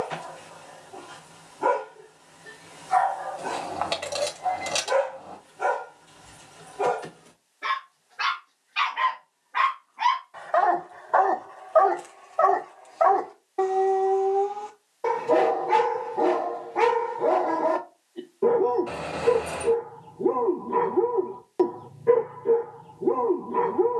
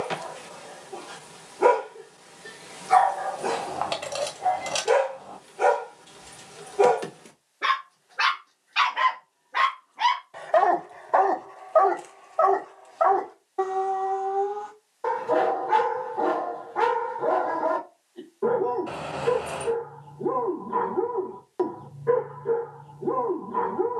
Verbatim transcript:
Woo!